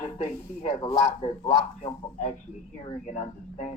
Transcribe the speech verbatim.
just think he has a lot that blocks him from actually hearing and understanding